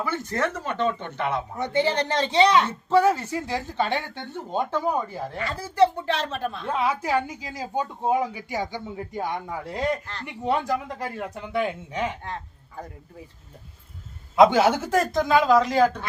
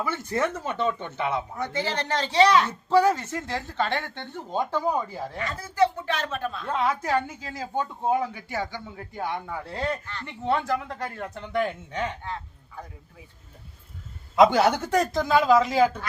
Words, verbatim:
அவளுக்கு சேர்ந்து மட்டும் ஓட்டு வந்துட்டாளாமா. தெரியாது என்ன இருக்கு இப்பதான் விஷயம் தெரிஞ்சு கடையில தெரிஞ்சு ஓட்டமா ஓடியாரு. அதுக்கு போட்டு ஆட மாட்டோமா ஆத்தி அன்னைக்கு என்னைய போட்டு கோலம் கட்டி அக்கிரமம் கட்டி ஆடினாலே இன்னைக்கு ஓன் சம்பந்தக்காரி லட்சணம் தான் என்ன. அது ரெண்டு வயசு அப்படி அதுக்குத்தான் இத்தனை நாள் வரலையாட்டு.